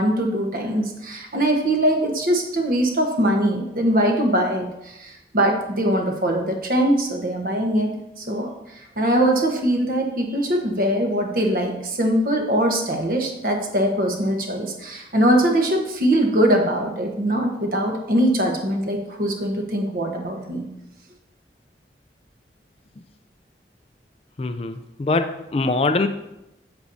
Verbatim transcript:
one to two times, and I feel like it's just a waste of money. Then why to buy it? But they want to follow the trend, so they are buying it. So, and I also feel that people should wear what they like, simple or stylish. That's their personal choice, and also they should feel good about it, not without any judgment like who's going to think what about me. Hmm. But modern